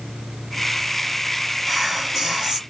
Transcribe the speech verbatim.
Help desk.